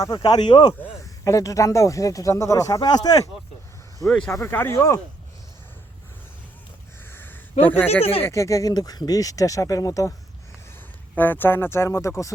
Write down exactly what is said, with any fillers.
সাপের কারিও এটা একটু টান দাও, এটা একটু টান দাও। ধরো সাপে আসতে, ওই সাপের কারিও। একে একে কিন্তু বিশটা সাপের মতো চায়না চায়ের মতো কচু